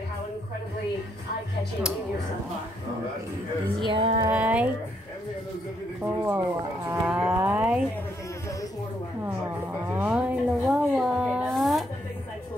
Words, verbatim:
How incredibly eye-catching you yourself are. Yay. Oh, ay. Ay, lawawa.